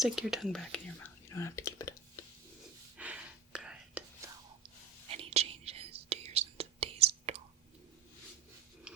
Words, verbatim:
Stick your tongue back in your mouth. You don't have to keep it out. Good. So, any changes to your sense of taste?